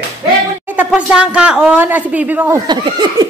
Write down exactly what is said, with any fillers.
Tapos na ang kaon. Ah, si Bibi mga